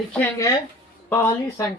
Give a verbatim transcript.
लिखेंगे पहली संख्या